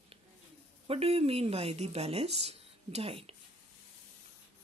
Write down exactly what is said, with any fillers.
What do you mean by the balance diet?